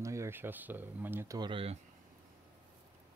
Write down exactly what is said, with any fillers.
Ну, я сейчас мониторю